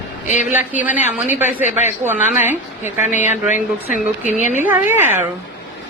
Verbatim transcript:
এইবিলাক সি মানে আমনি পাইছে, এবাৰ একো অনা নাই, সেইকাৰণে ইয়াত ড্ৰয়িং বুক চেইং বুক কিনি আনিলে আৰু